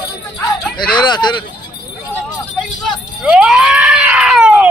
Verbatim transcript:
Tira, tira.